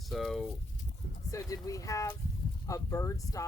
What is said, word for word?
So. So did we have a bird stop?